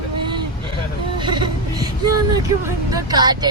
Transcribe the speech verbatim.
ഞങ്ങൾക്ക് വന്ന കാറ്റ്